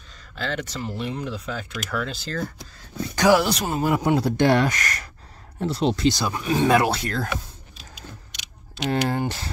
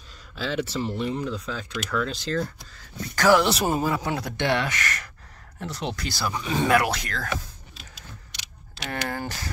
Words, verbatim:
I added some loom to the factory harness here because when we went up under the dash, I had this little piece of metal here. And